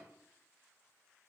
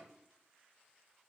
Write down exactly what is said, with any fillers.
(no speech)